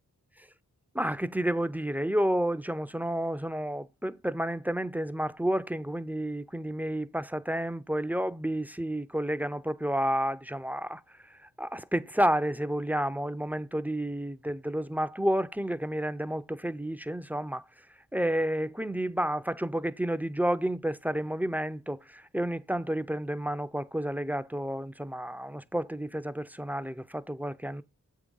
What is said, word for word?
Ma che ti devo dire? Io, diciamo, sono, sono pe- permanentemente in smart working, quindi, quindi i miei passatempo e gli hobby si collegano proprio a, diciamo, a, a spezzare, se vogliamo, il momento di- del- dello smart working che mi rende molto felice, insomma. E quindi bah, faccio un pochettino di jogging per stare in movimento e ogni tanto riprendo in mano qualcosa legato, insomma, a uno sport di difesa personale che ho fatto qualche anno.